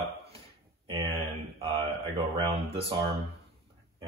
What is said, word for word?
and uh, I go around this arm